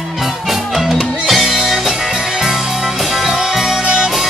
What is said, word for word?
(no speech)